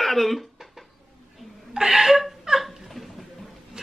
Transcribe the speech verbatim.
Adam.